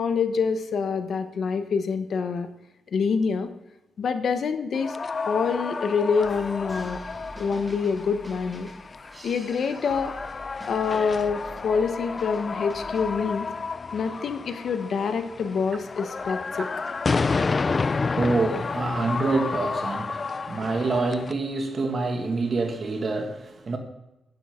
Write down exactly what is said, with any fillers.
Acknowledges uh, that life isn't uh, linear, but doesn't this all rely on uh, only a good manner? A great uh, uh, policy from H Q means nothing if your direct boss is toxic. Oh, a hundred percent. My loyalty is to my immediate leader. You know,